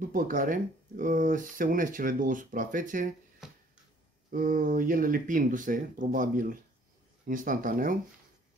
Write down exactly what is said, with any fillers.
După care se unesc cele două suprafețe, ele lipindu-se probabil instantaneu.